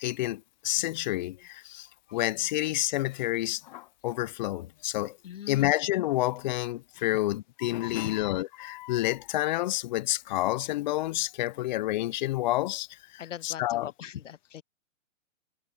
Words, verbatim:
eighteenth century when city cemeteries overflowed. So Mm. imagine walking through dimly l- lit tunnels with skulls and bones carefully arranged in walls. I don't want to So walk on that place.